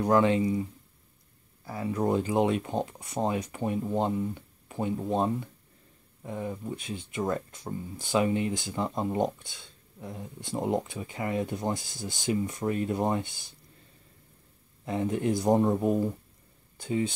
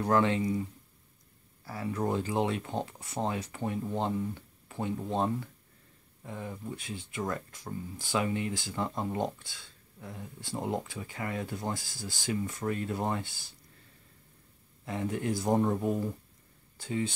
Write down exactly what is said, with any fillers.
running Android Lollipop five point one point one, uh, which is direct from Sony. This is not unlocked, uh, it's not locked to a carrier device, this is a SIM-free device, and it is vulnerable to